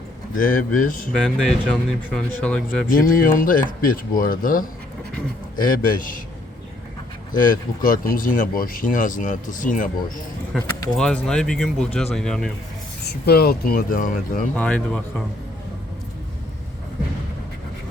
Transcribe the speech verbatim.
D bir. Ben de heyecanlıyım şu an, inşallah güzel bir şey. bir milyonda F bir bu arada. E beş. Evet, bu kartımız yine boş. Yine hazine haritası yine boş. O hazinayı bir gün bulacağız, inanıyorum. Süper altınla devam edelim. Haydi bakalım.